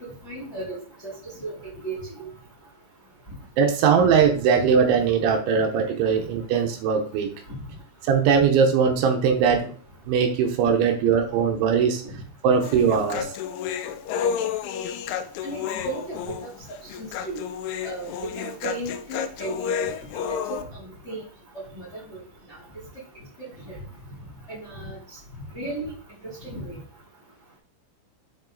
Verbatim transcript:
To find her is just so engaging. That sounds like exactly what I need after a particularly intense work week. Sometimes you just want something that make you forget your own worries for a few You got hours. to it, oh, you got to I have it, got a bit oh, of you got to substance use. it, Uh, oh, we you have got to, painted got to it, a beautiful oh. um, theme of motherhood and artistic expression in a really interesting way.